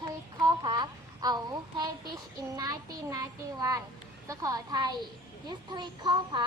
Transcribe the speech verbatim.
ข้อพักเอาเฮดิช in nineteen ninety-one สขอไทย History ข้อพัก